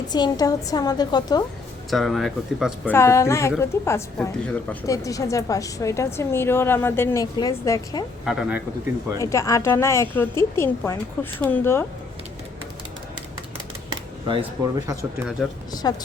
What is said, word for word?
চেইনটা হচ্ছে আমাদের কত? চার আনা একতি পাঁচ পয়েন্ট চার আনা একতি পাঁচ পয়েন্ট তেত্রিশ হাজার পাঁচশো। এটা হচ্ছে মিরর আমাদের নেকলেস, দেখেন আট আনা একতি তিন পয়েন্ট, এটা আট আনা একতি তিন পয়েন্ট, খুব সুন্দর। প্রাইস পড়বে সাতষট্টি হাজার।